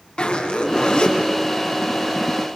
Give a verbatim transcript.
(no speech)